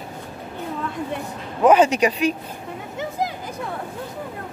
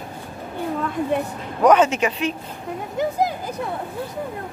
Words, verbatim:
واحد بس. واحد يكفيك.